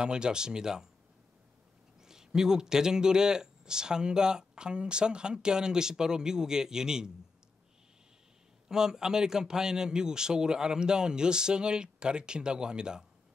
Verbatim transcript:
감을 잡습니다. 미국 대정들의 상과 항상 함께하는 것이 바로 미국의 연인. 아마 아메리칸 파이는 미국 속으로 아름다운 여성을 가리킨다고 합니다.